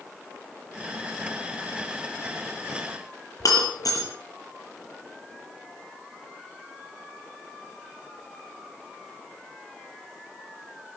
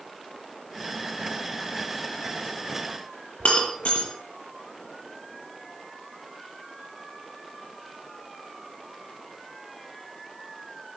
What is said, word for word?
(no speech)